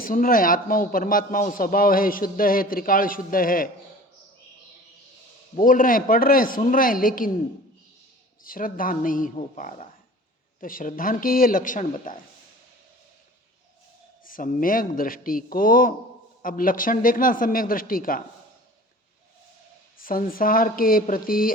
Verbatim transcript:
सुन रहे हैं, आत्मा हूँ, परमात्मा हूँ, स्वभाव है, शुद्ध है, त्रिकाल शुद्ध है, बोल रहे हैं, पढ़ रहे हैं, सुन रहे हैं, लेकिन श्रद्धा नहीं हो पा रहा है। तो श्रद्धा के ये लक्षण बताए। सम्यक दृष्टि को, अब लक्षण देखना सम्यक दृष्टि का, संसार के प्रति